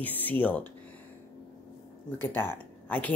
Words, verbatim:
sealed. Look at that. I can't